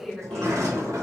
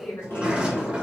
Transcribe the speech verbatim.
favorite game.